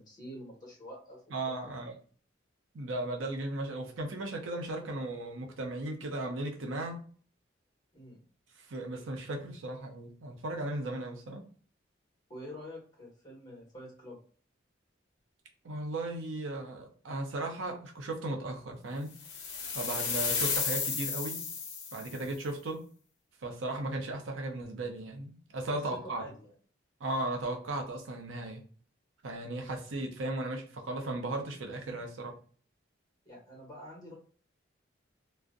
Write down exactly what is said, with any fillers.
تمثيل وما رضاش يوقف اه وبتاع. اه ده ما ده اللي جه في مشهد، وكان في مشهد كده مش عارف كانوا مجتمعين كده عاملين اجتماع مم. في... بس أنا مش فاكر الصراحة أوي، أنا هتفرج عليه من زمان أوي الصراحة. وايه رأيك في فيلم فايت كلاب؟ والله آه، أنا صراحة شفته متأخر فاهم، فبعد ما شفت حاجات كتير أوي بعد كده جيت شفته، فالصراحة ما كانش أحسن حاجة بالنسبة لي يعني، أصل أنا حسيته توقعت. عادي يعني. اه انا توقعت اصلا النهاية، فيعني حسيت فاهم وانا ماشي، فخلاص ما انبهرتش في الاخر أوي الصراحة. يعني انا بقى عندي